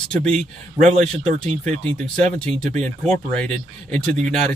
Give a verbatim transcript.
to be Revelation thirteen, fifteen through seventeen to be incorporated into the United